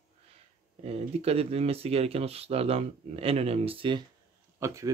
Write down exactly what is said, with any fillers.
Dikkat edilmesi gereken hususlardan en önemlisi akü ve